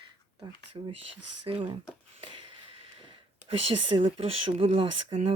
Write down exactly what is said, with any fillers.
Так, це вищі сили. Вищі сили, прошу, будь ласка, на